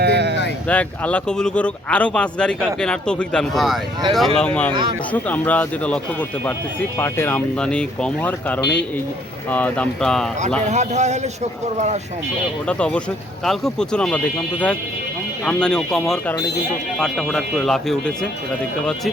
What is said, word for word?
দেখ আল্লাহ কবুল করুক, আরো পাঁচ গাড়ি কেনার তৌফিক দান করুক আল্লাহুম্মা আমিন। দর্শক আমরা যেটা লক্ষ্য করতে পারতেছি পাটের আমদানি কম হওয়ার কারণেই এই দামটা, ওটা তো অবশ্যই কালকেও প্রচুর আমরা দেখলাম। তো যাই আমদানি কম হওয়ার কারণে কিন্তু পাটটা হঠাৎ করে লাফিয়ে উঠেছে, এটা দেখতে পাচ্ছি।